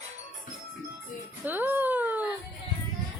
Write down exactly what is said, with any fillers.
Ooh.